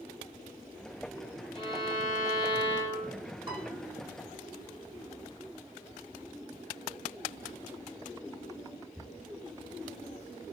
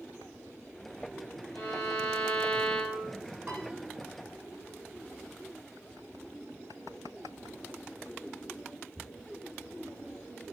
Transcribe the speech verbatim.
(no speech)